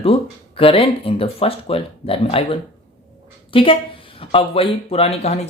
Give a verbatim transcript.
To current in the first coil, that mean I one. ठीक है, अब वही पुरानी कहानी